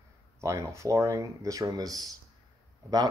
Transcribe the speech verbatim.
vinyl flooring. This room is about